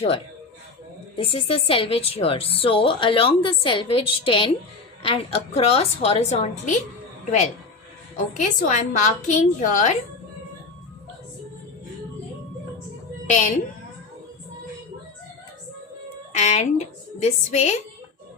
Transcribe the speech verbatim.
here. This is the selvage here. So along the selvage ten and across horizontally twelve. Okay, so I am marking here ten and this way